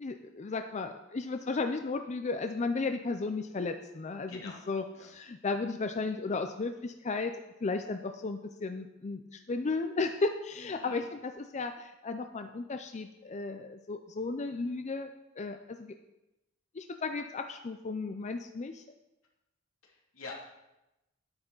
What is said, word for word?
Äh, sag mal, ich würde es wahrscheinlich Notlüge also, man will ja die Person nicht verletzen, ne? Also, das ist Ja, so ja. da würde ich wahrscheinlich oder aus Höflichkeit vielleicht dann doch so 'n bisschen, hm, schwindeln. Aber Mhm. ich finde, das ist ja, äh, noch mal 'n Unterschied, äh, so so 'ne Lüge, äh, also, ge ich würde sagen, da gibt's Abstufungen, meinst du nicht? Ja.